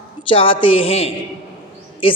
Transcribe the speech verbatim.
चाहते हैं।